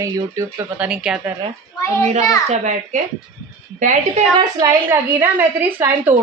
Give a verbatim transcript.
YouTube पे पता नहीं क्या कर रहा है। और मेरा बच्चा बैठ के बेड पे अगर स्लाइम लगी ना मैं तेरी स्लाइम तोड़